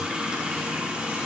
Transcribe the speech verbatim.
(no speech)